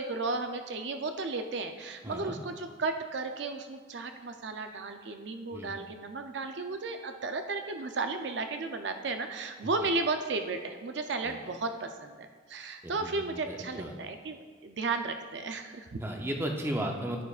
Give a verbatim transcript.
Raw हमें चाहिए वो तो लेते हैं, हाँ, मगर हाँ। उसको जो कट करके उसमें चाट मसाला डाल के, नींबू हुँ, डाल हुँ। के, नमक डाल के वो जो अ, तरह-तरह के मसाले मिला के जो बनाते हैं ना, वो जी, मेरी बहुत फ़ेवरेट है। मुझे सैलेड ओके, बहुत पसंद है। तो चलिए फिर मुझे ये तो अच्छा अच्छी बात लगता है। है कि ध्यान रखते हैं। हाँ, ये तो अच्छी बात है मतलब